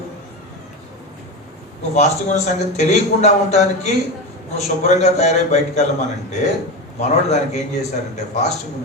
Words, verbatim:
నువ్వు ఫాస్టింగ్ ఉన్న సంగతి తెలియకుండా ఉండటానికి నువ్వు శుభ్రంగా తయారై బయటికి వెళ్ళమనంటే మనోడు దానికి ఏం చేశారంటే ఫాస్టింగ్